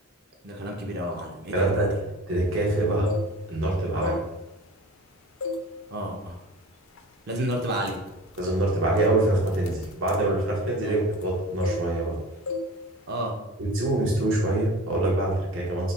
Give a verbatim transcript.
ده كلام كبير قوي يا معلم، ايه ده؟ بقى تركايه سيبها، النار تبقى عالية. اه اه لازم النار تبقى عالية. لازم النار تبقى عالية أول الفراخ ما تنزل، بعد ما الفراخ تنزل ايه توطي النار شوية بقى. اه وتسيبهم يستووا شوية، أقول لك بقى على التركاية كمان